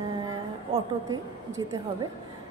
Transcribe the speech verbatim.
অটোতে যেতে হবে।